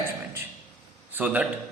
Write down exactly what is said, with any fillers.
attachment so that